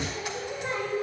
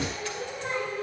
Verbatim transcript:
(no speech)